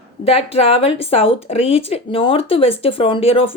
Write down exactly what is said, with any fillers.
that traveled south reached northwest frontier of